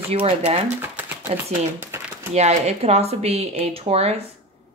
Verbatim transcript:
you or them. Let's see. Yeah, it could also be a Taurus